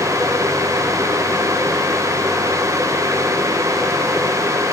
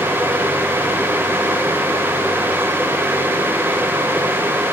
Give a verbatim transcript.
(no speech)